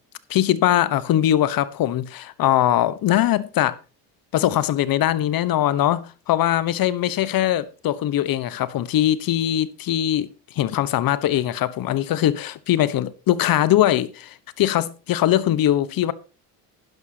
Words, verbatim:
พี่คิดว่าเอ่อคุณบิวอะครับผมเอ่อน่าจะประสบความสำเร็จในด้านนี้แน่นอนเนาะเพราะว่าไม่ใช่ไม่ใช่แค่ตัวคุณบิวเองอะครับผมที่ที่ที่เห็นความสามารถตัวเองอะครับผมอันนี้ก็คือพี่หมายถึงลูกค้าด้วยที่เขาที่เขาเลือกคุณบิวพี่ว่า